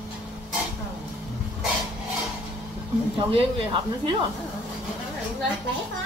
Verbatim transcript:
Sầu riêng thì hộp nó xíu rồi. Bé quá.